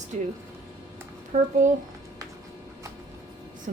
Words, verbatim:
do purple,